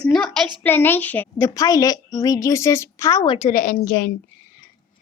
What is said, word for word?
No explanation. The pilot reduces power to the engine.